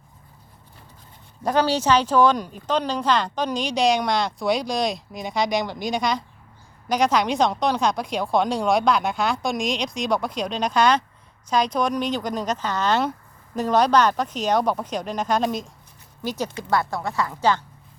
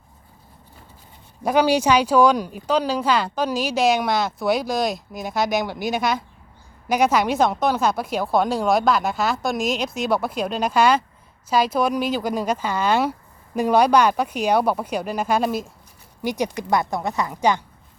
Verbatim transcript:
แล้วก็มีชายชนอีกต้นหนึ่งค่ะต้นนี้แดงมาสวยเลยนี่นะคะแดงแบบนี้นะคะในกระถางมีสองต้นค่ะป้าเขียวขอหนึ่งร้อยบาทนะคะต้นนี้ เอฟ ซี บอกป้าเขียวด้วยนะคะชายชนมีอยู่กันหนึ่งกระถางหนึ่งร้อยบาทป้าเขียวบอกป้าเขียวด้วยนะคะแล้วมีมีเจ็ดสิบบาทสองกระถางจ้ะ